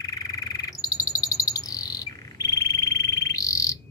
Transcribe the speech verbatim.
(no speech)